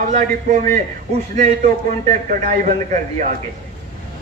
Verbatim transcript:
Depot में उसने तो कॉन्टेक्ट करना ही बंद कर दिया आगे।